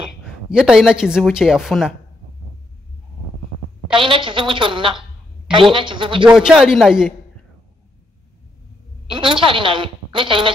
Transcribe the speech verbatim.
Ye talina kizibu kye yafuna. Talina kizibu kyonna. Talina kizibu kyonna. Bw'okyali naye. Nkyali naye. Ne talina